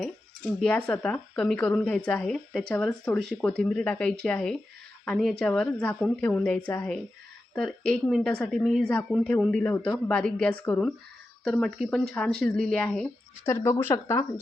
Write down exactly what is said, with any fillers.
Gas आता कमी करून घ्यायचा आहे, त्याच्यावरच थोडीशी कोथिंबीर टाकायची आहे आणि याच्यावर झाकून ठेवून द्यायचं आहे। तर एक मिनटासाठी मी झाकून ठेवून दिलं होतं बारीक गॅस करून, तर मटकी पण छान शिजलेली आहे। तर बघू शकता